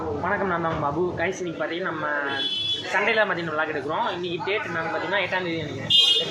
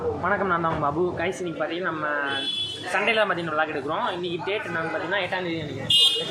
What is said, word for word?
வணக்கம், நான் தான் பாபு. கைஸ் இன்னைக்கு பார்த்தீங்கன்னா நம்ம சண்டேல பார்த்தீங்கன்னா விளாக் எடுக்கிறோம். இன்றைக்கி டேட் என்னன்னு பார்த்தீங்கன்னா எட்டாம் தேதி நினைக்கிறேன்.